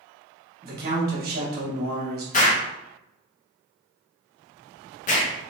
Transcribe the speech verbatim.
The Count of Chateau Noir is